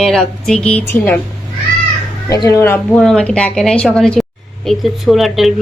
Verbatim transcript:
রাত জেগেছিলাম, একজন ওর আব্বু আমাকে ডাকে নাই সকালে। এই তো ছোলার ডাল